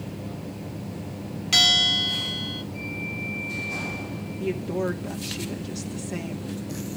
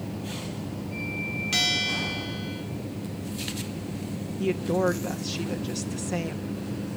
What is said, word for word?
He adored Bathsheba just the same.